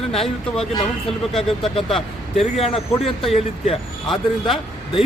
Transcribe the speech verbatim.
ನ್ಯಾಯಯುತವಾಗಿ ನಮಗೆ ಸಲ್ಲಬೇಕಾಗಿರ್ತಕ್ಕಂಥ ತೆರಿಗೆ ಹಣ ಕೊಡಿ ಅಂತ ಹೇಳಿದ್ಕೆ. ಆದ್ದರಿಂದ